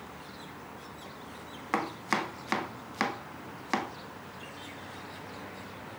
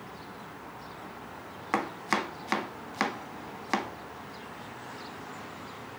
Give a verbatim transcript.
(no speech)